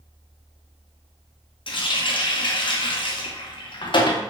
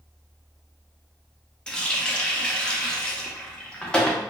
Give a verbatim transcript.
(no speech)